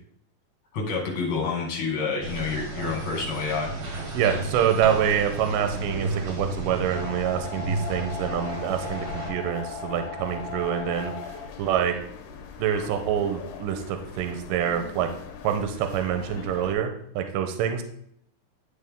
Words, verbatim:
hook up the Google Home to uh, you know your, your own personal A I. Yeah, so that way if I'm asking, it's like what's the weather, and we're asking these things, then I'm asking the computer, and it's like coming through, and then like there's a whole list of things there, like from the stuff I mentioned earlier, like those things.